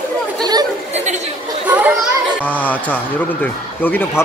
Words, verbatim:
아, 자, 여러분들 여기는 바로